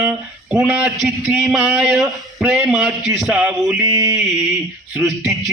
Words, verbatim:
कुणाची ती माय प्रेमाची सावली सृष्टीची